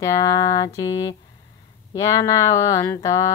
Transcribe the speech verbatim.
त्याची या नावंत